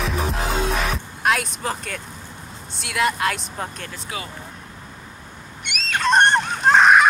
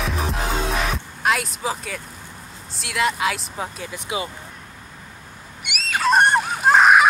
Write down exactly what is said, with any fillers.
Ice bucket. See that? Ice bucket. Let's go.